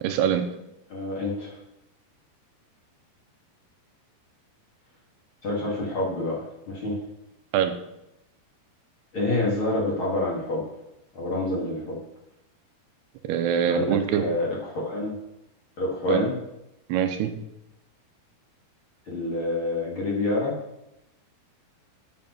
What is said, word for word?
اسأل انت. آه انت تعرف سؤال في الحب بقى، ماشي؟ حلو. ايه هي الزهرة اللي بتعبر عن الحب او رمزا للحب؟ آه، نقول عندك كده. آه، الأكحوان، حلو. الأكحوان، ماشي. الجريبيارا،